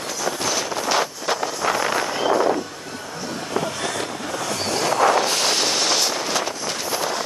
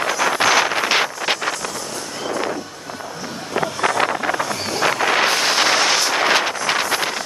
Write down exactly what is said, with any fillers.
(no speech)